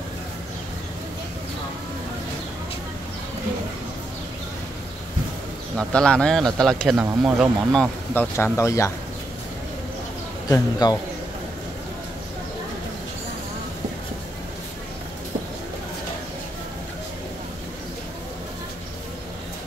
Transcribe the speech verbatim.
là ta là nữa là ta là khen nào mà rau món nó đau chán đau dạ cần cầu